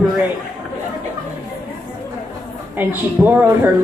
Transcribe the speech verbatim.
Great. And she borrowed her